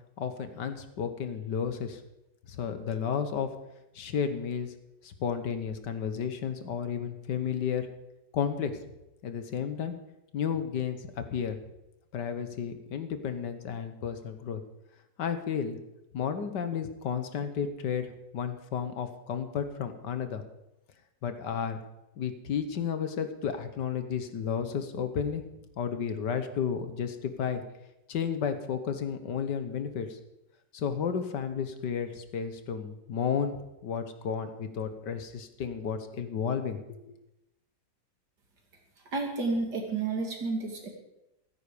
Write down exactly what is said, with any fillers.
of an unspoken losses. So the loss of shared meals, spontaneous conversations, or even familiar conflicts. At the same time, new gains appear: privacy, independence, and personal growth. I feel modern families constantly trade one form of comfort from another. But are we teaching ourselves to acknowledge these losses openly, or do we rush to justify change by focusing only on benefits? So, how do families create space to mourn what's gone without resisting what's evolving? I think acknowledgement is